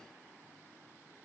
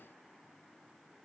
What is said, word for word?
(no speech)